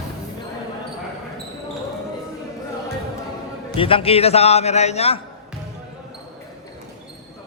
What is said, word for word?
Kitang-kita sa camera niya.